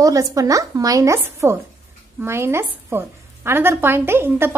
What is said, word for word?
four less பண்ணா minus four minus four. Another point இந்த